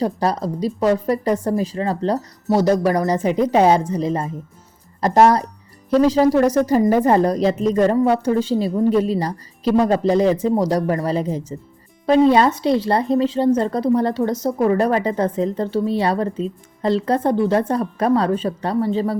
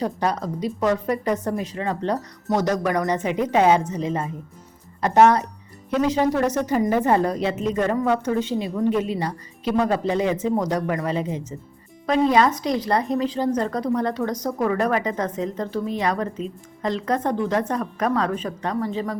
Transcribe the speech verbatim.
शकता अगदी परफेक्ट असं मिश्रण आपलं मोदक बनवण्यासाठी तयार झालेलं आहे। आता हे मिश्रण थोडंसं थंड झालं, यातली गरम वाफ थोडीशी निघून गेली ना की मग आपल्याला याचे मोदक बनवायला घ्यायचे। पण या स्टेजला हे मिश्रण जर का तुम्हाला थोडंसं कोरडं वाटत असेल तर तुम्ही यावरती हलकासा दुधाचा हबका मारू शकता, म्हणजे मग